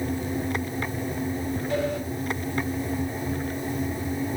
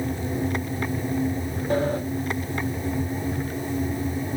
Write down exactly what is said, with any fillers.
(no speech)